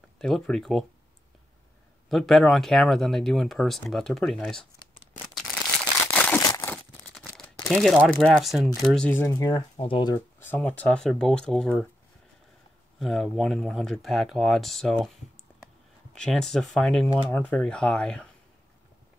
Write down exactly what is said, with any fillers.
They look pretty cool. They look better on camera than they do in person, but they're pretty nice. Can't get autographs and jerseys in here, although they're somewhat tough. They're both over uh, one in one hundred pack odds, so chances of finding one aren't very high.